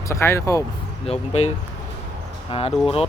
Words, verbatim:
สไครต์นะครับเดี๋ยวผมไปหาดูรถ